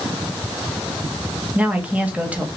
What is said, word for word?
Now I can't go till